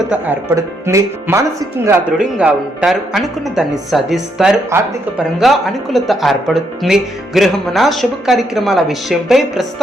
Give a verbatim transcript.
ఏర్పడుతుంది. మానసికంగా దృఢంగా ఉంటారు. అనుకున్న దాన్ని సాధిస్తారు. ఆర్థిక పరంగా అనుకూలత ఏర్పడుతుంది. గృహమున శుభ కార్యక్రమాల విషయంపై ప్రస్తుతం